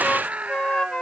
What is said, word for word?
(no speech)